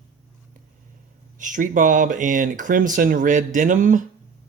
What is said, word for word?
Street Bob and Crimson Red Denim.